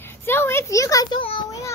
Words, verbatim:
So if you guys don't always